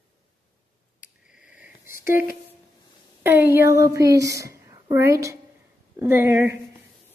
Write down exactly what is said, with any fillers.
Stick a yellow piece right there